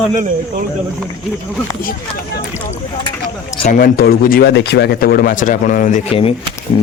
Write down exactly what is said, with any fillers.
सांग तौक जावा देखा केते बड़ माछटा आप देखेमी